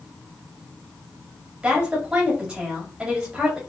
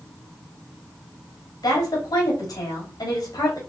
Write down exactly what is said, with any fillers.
That is the point of the tale, and it is partly